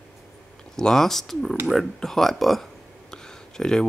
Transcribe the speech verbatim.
Last red hyper, J J